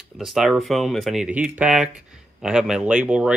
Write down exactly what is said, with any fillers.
the styrofoam if I need a heat pack. I have my label right